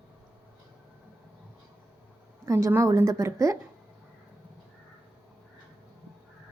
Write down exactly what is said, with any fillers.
கொஞ்சமாக உளுந்த பருப்பு,